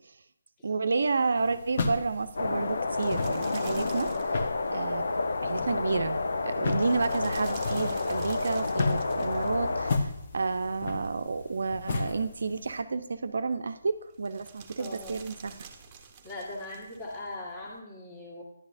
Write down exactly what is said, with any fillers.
وليا قريب بره مصر برضو كتير، احنا عيلتنا آه، عيلتنا كبيرة، آه، لينا بقى كذا حد كتير في أمريكا وفي الإمارات. آه، وانتي ليكي حد مسافر بره من أهلك ولا صاحبتك بس هي اه اللي مسافرة؟ لا، ده انا عندي بقى عمي